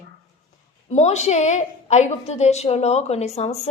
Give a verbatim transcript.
మోషే ఐగుప్తు దేశంలో కొన్ని సంవత్సరాలు